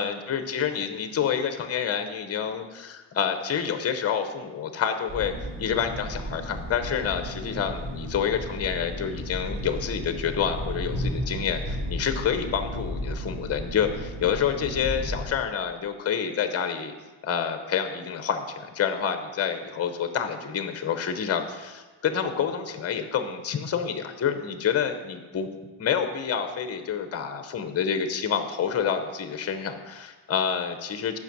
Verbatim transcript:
呃，就是其实你你作为一个成年人，你已经，呃，其实有些时候父母他就会一直把你当小孩儿看，但是呢，实际上你作为一个成年人，就已经有自己的决断或者有自己的经验，你是可以帮助你的父母的。你就有的时候这些小事儿呢，你就可以在家里呃培养一定的话语权，这样的话你在以后做大的决定的时候，实际上跟他们沟通起来也更轻松一点儿。就是你觉得你不没有必要非得就是把父母的这个期望投射到你自己的身上，呃，其实